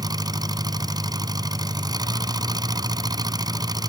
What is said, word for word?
(no speech)